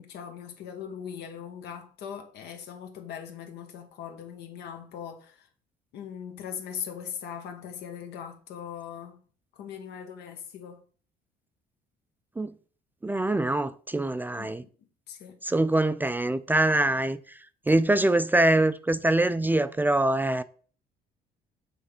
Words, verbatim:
ci ha, mi ha ospitato lui, avevo un gatto e è stato molto bello, siamo andati molto d'accordo, quindi mi ha un po' mm, trasmesso questa fantasia del gatto come animale domestico. Mm. Bene, ottimo, dai. Sì. Sono contenta, dai. Mi dispiace questa, questa allergia, però è